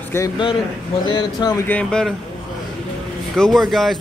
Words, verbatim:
It's getting better. One day at a time, we're getting better. Good work, guys.